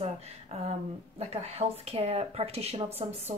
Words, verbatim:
a, um, like a healthcare practitioner of some sort.